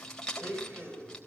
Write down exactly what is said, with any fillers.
Please do.